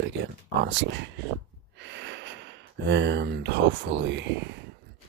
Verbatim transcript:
again, honestly. And hopefully